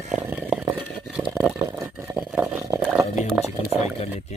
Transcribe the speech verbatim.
अभी हम chicken fry कर लेते हैं।